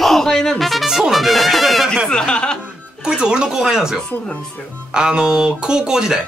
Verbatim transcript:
後輩なんですよね。そうなんだよね実はこいつ俺の後輩なんですよ。そうなんですよ。あの高校時代